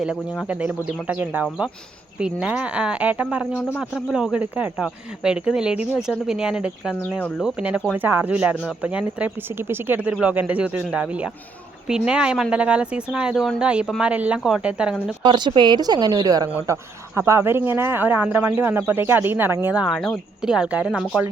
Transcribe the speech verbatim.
ചില കുഞ്ഞുങ്ങൾക്ക് എന്തെങ്കിലും ബുദ്ധിമുട്ടൊക്കെ ഉണ്ടാകുമ്പോൾ. പിന്നെ ഏട്ടൻ പറഞ്ഞുകൊണ്ട് മാത്രം വ്ലോഗ് എടുക്കുക കേട്ടോ. അപ്പോൾ എടുക്കുന്നില്ലേടി എന്ന് വെച്ചുകൊണ്ട് പിന്നെ ഞാൻ എടുക്കുന്നതേ ഉള്ളൂ. പിന്നെ എൻ്റെ ഫോണിൽ ചാർജും ഇല്ലായിരുന്നു. അപ്പോൾ ഞാൻ ഇത്രയും പിശുക്കി പിശുക്കി എടുത്തൊരു വ്ലോഗ് എൻ്റെ ജീവിതത്തിൽ ഉണ്ടാവില്ല. പിന്നെ ആ മണ്ഡലകാല സീസൺ ആയതുകൊണ്ട് അയ്യപ്പന്മാരെല്ലാം കോട്ടയത്ത് ഇറങ്ങുന്നുണ്ട്, കുറച്ച് പേര് ചെങ്ങന്നൂരും ഇറങ്ങും കേട്ടോ. അപ്പോൾ അവരിങ്ങനെ ഒരു ആന്ധ്ര വണ്ടി വന്നപ്പോഴത്തേക്ക് അതിൽ നിന്ന് ഇറങ്ങിയതാണ് ഒത്തിരി ആൾക്കാർ. നമുക്ക്